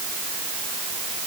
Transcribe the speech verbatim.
(no speech)